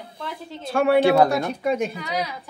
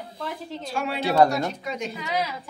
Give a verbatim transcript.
छ महिना ठिक्कै देखिन्छ।